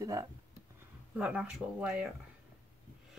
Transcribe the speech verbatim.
Do that. Without an actual layer.